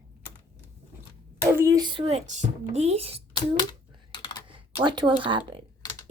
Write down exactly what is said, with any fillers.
If you switch these two, what will happen?